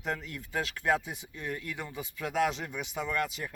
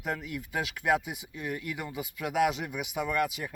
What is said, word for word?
ten, i też kwiaty idą do sprzedaży w restauracjach